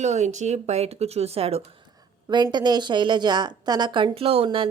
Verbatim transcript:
లోంచి బయటకు చూశాడు. వెంటనే శైలజ తన కంట్లో ఉన్న